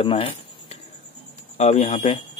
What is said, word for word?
करना है। अब यहाँ पे